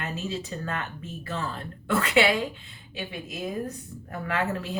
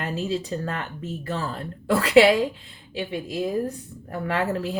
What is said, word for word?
I need it to not be gone, okay? If it is, I'm not going to be